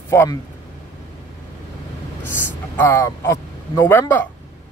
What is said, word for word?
from uh, November